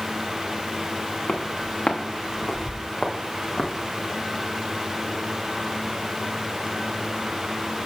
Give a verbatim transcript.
(no speech)